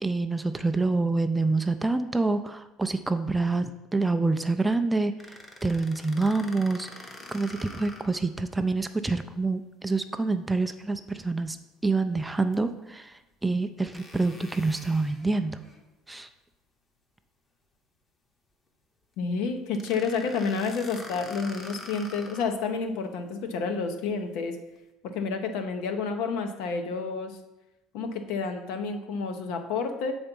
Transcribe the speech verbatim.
eh, nosotros lo vendemos a tanto, o si compras la bolsa grande, te lo encimamos, como ese tipo de cositas. También escuchar como esos comentarios que las personas iban dejando eh, del producto que uno estaba vendiendo. Sí, qué chévere, o sea que también a veces hasta los mismos clientes, o sea, es también importante escuchar a los clientes, porque mira que también de alguna forma hasta ellos como que te dan también como sus aportes